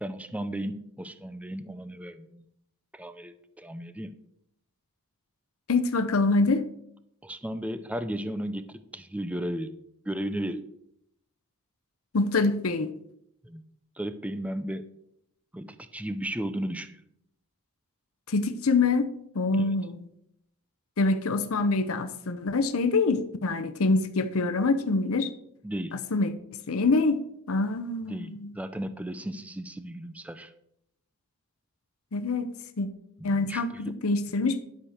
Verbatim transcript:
Ben Osman Bey'in Osman Bey'in ona ne verdiğini tahmin, tahmin edeyim. Et bakalım hadi. Osman Bey her gece ona getirip gizli bir görev verir. Görevini verir. Muttalip Bey'in. Muttalip Bey'in ben bir tetikçi gibi bir şey olduğunu düşünüyorum. Tetikçi mi? Oo. Evet. Demek ki Osman Bey de aslında şey değil. Yani temizlik yapıyor ama kim bilir? Değil. Asıl mesleği ne? Aa. Değil. Zaten hep böyle sinsi sinsi bir gülümser. Evet. Yani tam kılık değiştirmiş